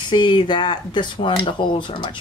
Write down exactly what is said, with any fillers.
see that this one, the holes are much